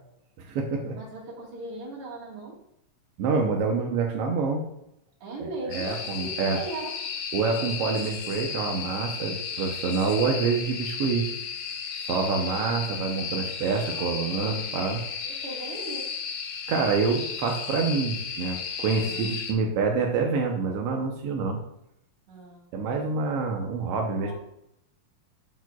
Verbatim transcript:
Mas você conseguiria mandar ela na mão? Não, eu mandava meus bonecos na mão. É mesmo? É, com, é. Ou é com polymer spray, que é uma massa profissional, ou às vezes de biscuit. Sova a massa, vai montando as peças, colando, pá. Cara, eu faço pra mim, né? Conhecidos que me pedem até vendo, mas eu não anuncio não. Ah. É mais uma, um hobby mesmo.